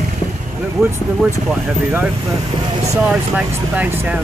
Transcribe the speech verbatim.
And the wood's, the wood's quite heavy though, but the size makes the bass sound